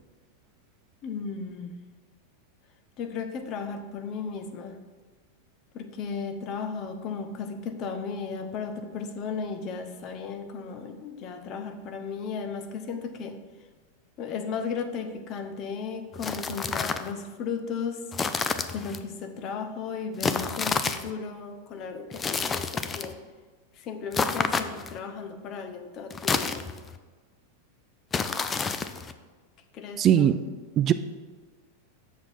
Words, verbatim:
Mm, yo creo que trabajar por mí misma, porque he trabajado como casi que toda mi vida para otra persona y ya está bien como ya trabajar para mí. Además que siento que es más gratificante como encontrar los frutos de lo que usted trabajó y verlo en el futuro con algo que te gusta, que simplemente seguir trabajando para alguien toda tu vida. ¿Qué crees tú? Sí, yo